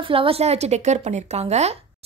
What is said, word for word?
ஃப்ளவர்ஸ்லாம் வச்சு டெக்கர் பண்ணியிருக்காங்க.